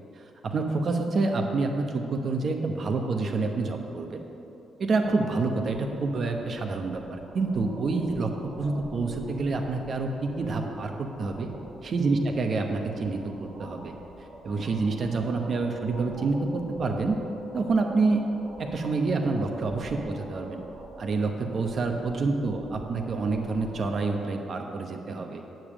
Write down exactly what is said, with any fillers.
আপনার ফোকাস হচ্ছে আপনি আপনার যোগ্যতা অনুযায়ী একটা ভালো পজিশনে আপনি জব করবেন। এটা খুব ভালো কথা। এটা খুব অ্যা একটা সাধারণ ব্যাপার। কিন্তু ওই লক্ষ্য পর্যন্ত পৌঁছাতে গেলে আপনাকে আরো কি, কি ধাপ পার করতে হবে, সেই জিনিসটাকে আগে আপনাকে চিহ্নিত করতে হবে। এবং সেই জিনিসটা যখন আপনি আ সঠিকভাবে চিহ্নিত করতে পারবেন, তখন আপনি একটা সময় গিয়ে আপনার লক্ষ্যে অবশ্যই পৌঁছাতে পারবেন। আর এই লক্ষ্যে পৌঁছার পর্যন্ত আপনাকে অনেক ধরনের চড়াই-উতরাই পার করে যেতে হবে।